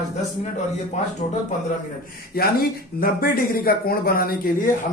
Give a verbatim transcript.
दस मिनट और ये पांच टोटल पंद्रह मिनट, यानी नब्बे डिग्री का कोण बनाने के लिए हम